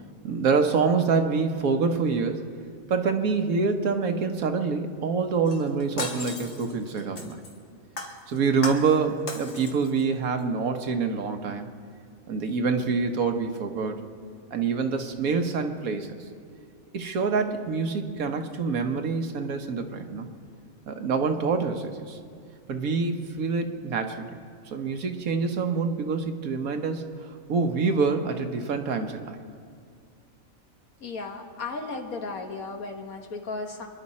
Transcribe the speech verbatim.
There are songs that we forgot for years, but when we hear them again suddenly, all the old memories open like a book inside our mind. So we remember the people we have not seen in a long time, and the events we thought we forgot, and even the smells and places. It shows that music connects to memory centers in the brain. No, uh, no one taught us this, but we feel it naturally. So music changes our mood because it reminds us who we were at a different times in life. Yeah, I like that idea very much because some